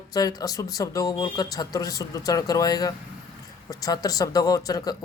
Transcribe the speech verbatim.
उच्चारित अशुद्ध शब्दों को बोलकर छात्रों से शुद्ध उच्चारण करवाएगा और छात्र शब्दों का उच्चारण